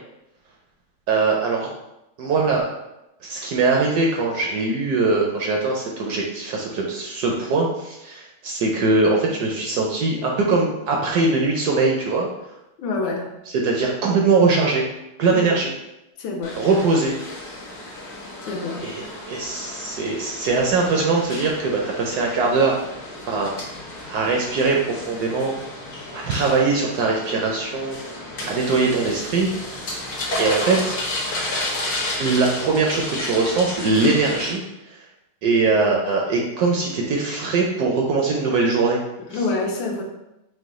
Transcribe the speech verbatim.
Heu, alors, moi, là, ce qui m'est arrivé quand j'ai eu, heu, quand j'ai atteint cet objectif, enfin, cet ce point, c'est qu'en fait, je me suis senti un peu comme après une nuit de sommeil, tu vois? C'est-à-dire complètement rechargé, plein d'énergie, C'est vrai, reposé c'est vrai. et et c'est c'est assez impressionnant de se dire que, bah, tu as passé un quart d'heure à à respirer profondément, à travailler sur ta respiration, à nettoyer ton esprit et en fait, la première chose que tu ressens, c'est l'énergie et heu et comme si tu étais frais pour recommencer une nouvelle journée. Ouais, c'est vrai.